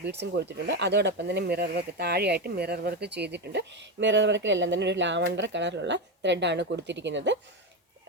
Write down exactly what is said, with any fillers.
ബീഡ്സും കൊടുത്തിട്ടുണ്ട്. അതോടൊപ്പം തന്നെ മിറർ വർക്ക് താഴെയായിട്ട് മിറർ വർക്ക് ചെയ്തിട്ടുണ്ട്. മിറർ വർക്കിലെല്ലാം തന്നെ ഒരു ലാവണ്ടർ കളറിലുള്ള ത്രെഡാണ് കൊടുത്തിരിക്കുന്നത്.